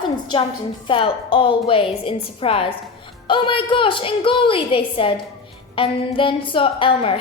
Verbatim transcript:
Dolphins jumped and fell all ways in surprise. "Oh my gosh, N'Goli," they said, and then saw Elmer